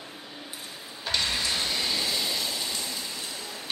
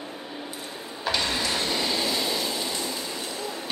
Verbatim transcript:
(no speech)